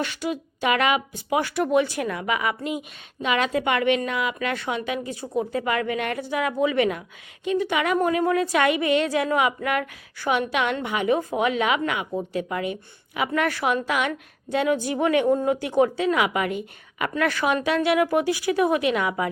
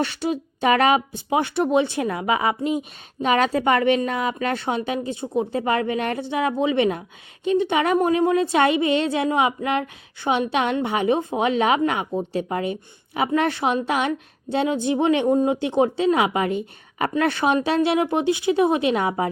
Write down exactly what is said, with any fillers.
স্পষ্ট তারা স্পষ্ট বলছে না, বা আপনি দাঁড়াতে পারবেন না, আপনার সন্তান কিছু করতে পারবে না, এটা তো তারা বলবে না, কিন্তু তারা মনে মনে চাইবে যেন আপনার সন্তান ভালো ফল লাভ না করতে পারে, আপনার সন্তান যেন জীবনে উন্নতি করতে না পারে, আপনার সন্তান যেন প্রতিষ্ঠিত হতে না পারে।